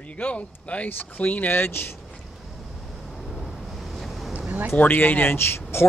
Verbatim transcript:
There you go. Nice clean edge. I like forty-eight inch.